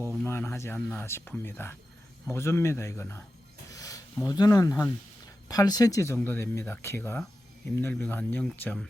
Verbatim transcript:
볼만하지 않나 싶습니다. 모주입니다. 이거는 모주는 한 팔 센티미터 정도 됩니다. 키가 잎넓이가 한 영 점